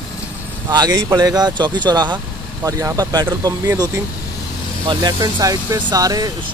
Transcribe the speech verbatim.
आगे ही पड़ेगा चौकी चौराहा और यहाँ पर पेट्रोल पंप भी है दो तीन और लेफ्ट हैंड साइड पे सारे